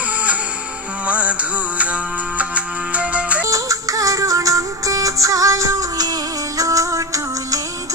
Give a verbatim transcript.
మధురం కరుణుంటే చాలు